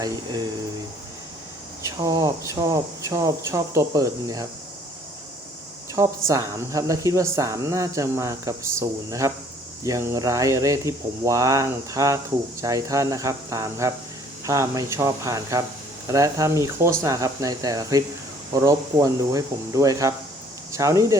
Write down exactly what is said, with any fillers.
เออชอบชอบชอบชอบตัวเปิดเนี่ยครับชอบสามครับและคิดว่าสามน่าจะมากับศูนย์นะครับอย่างไรเลขที่ผมวางถ้าถูกใจท่านนะครับตามครับถ้าไม่ชอบผ่านครับและถ้ามีโฆษณาครับในแต่ละคลิปรบกวนดูให้ผมด้วยครับเช้านี้เ